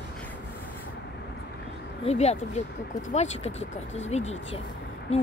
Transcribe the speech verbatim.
Ребята, где какой-то мальчик отвлекает, извините.